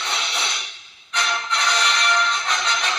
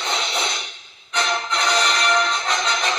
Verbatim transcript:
(no speech)